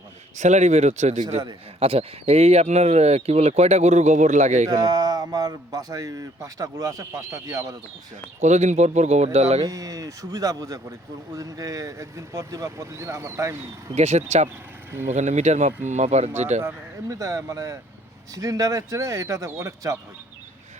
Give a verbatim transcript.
Salary বের হচ্ছে ওই দিক দিয়ে। আচ্ছা, এই আপনার কি বলে কয়টা গরুর গোবর লাগে এখানে? আমার বাসায় পাঁচটা গরু আছে, পাঁচটা দিয়ে আপাতত করছি। কতদিন পর পর গোবর দেওয়া লাগে? আমি সুবিধা বুঝে করি, ওদিনকে একদিন পর দিবা, প্রতিদিন আমার টাইম। গ্যাসের চাপ ওখানে মিটার মাপার যেটা এমনিতে মানে সিলিন্ডারের চেয়ে এটাতে অনেক চাপ হয়।